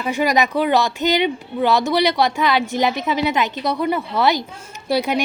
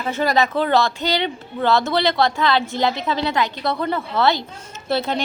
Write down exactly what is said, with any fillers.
আকাশোরা দেখো রথের রথ বলে কথা আর জিলাপি খাবে না তাই কি কখনো হয়? তো এখানে